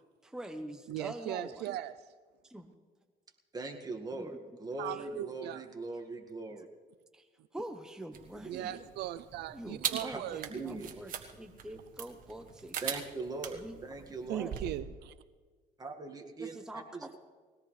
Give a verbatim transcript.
Praise yes, the yes, Lord. Yes, yes. Thank you, Lord. Glory, Hallelujah. glory, glory, glory. Oh, you're worthy. Yes, Lord God. You're you are worthy. Thank you, Lord. Thank you, Lord. Thank you. Hallelujah. This is our cup.